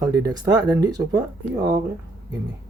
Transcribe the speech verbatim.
di dextra dan di superior ya. Gini.